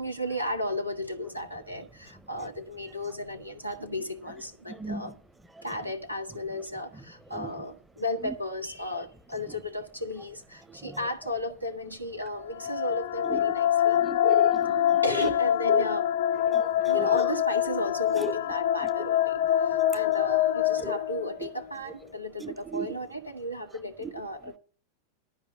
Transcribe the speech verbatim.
Usually add all the vegetables that are there. Uh, the tomatoes and onions are the basic ones, but uh, carrot as well as uh, uh, bell peppers, uh, a little bit of chilies. She adds all of them and she uh, mixes all of them very nicely. And then uh, you know all the spices also go in that batter only. And uh, you just have to uh, take a pan, put a little bit of oil on it, and you have to let it uh,